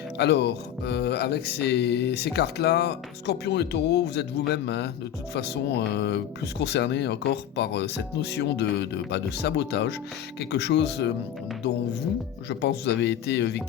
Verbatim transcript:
Alors, euh, avec ces, ces cartes-là, Scorpion et Taureau, vous êtes vous-même, hein, de toute façon, euh, plus concernés encore par euh, cette notion de, de, bah, de sabotage. Quelque chose euh, dont vous, je pense, vous avez été victime